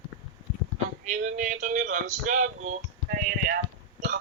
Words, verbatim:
Ang ina nito ni Rans, gago. Kaya react.